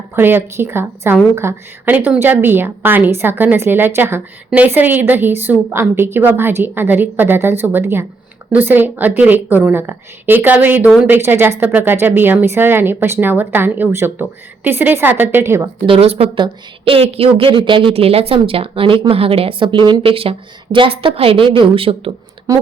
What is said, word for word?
फळे अख्खी खा, चावून खा आणि तुमच्या बिया, पाणी, साखर नसलेला चहा, नैसर्गिक दही, सूप, आमटी किंवा भाजी आधारित पदार्थांसोबत घ्या. दुसरे, अतिरेक करू नका. एका वेळी दोन पेक्षा जास्त प्रकारच्या बिया मिसळल्याने पचनावर ताण येऊ शकतो. तिसरे, सातत्य ठेवा. दररोज फक्त एक योग्यरित्या घेतलेला चमचा अनेक महागड्या सप्लिमेंटपेक्षा जास्त फायदे देऊ शकतो.